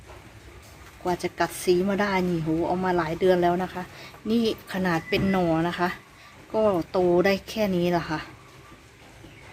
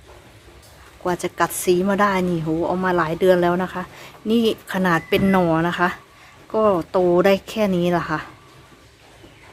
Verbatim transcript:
กว่าจะกัดสีมาได้นี่โหเอามาหลายเดือนแล้วนะคะ นี่ขนาดเป็นหน่อนะคะ ก็โตได้แค่นี้แหละค่ะ